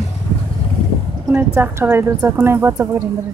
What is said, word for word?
कुनै चाक ठराइदो छ कुनै बच्चा पक्रिँदो रहेछ।